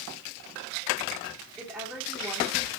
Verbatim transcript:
if ever he wanted to